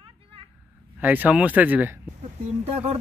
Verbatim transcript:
समस्ते जी तीन टा